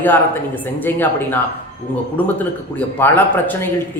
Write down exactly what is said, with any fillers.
பரிகாரத்தை நீங்கள் செஞ்சீங்க அப்படின்னா உங்கள் குடும்பத்தில் இருக்கக்கூடிய பல பிரச்சனைகள்